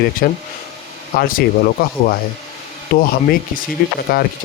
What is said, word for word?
Direction R C able का हुआ है। तो हमें किसी भी प्रकार की